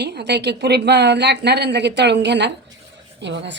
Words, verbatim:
आता एक एक पुरी लाटणार आणि लगेच तळून घेणार. हे बघा